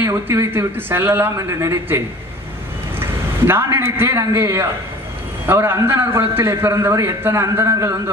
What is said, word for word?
ஒத்தி வைத்து விட்டு செல்லலாம் என்று நினைத்தேன். நான் நினைத்தேன் அங்கே அவர் அந்தனர் குலத்திலே பிறந்தவர், எத்தனை அந்தனர்கள் வந்து